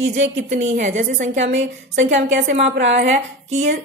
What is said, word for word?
चीजें कितनी है, जैसे संख्या में संख्या में कैसे माप रहा है कि ये